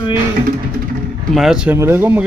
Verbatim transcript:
ਮੈਂ ਸ਼ਿਮਲੇ ਘੁੰਮ